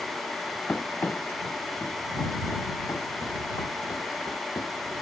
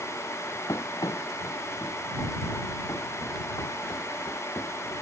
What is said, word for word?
(no speech)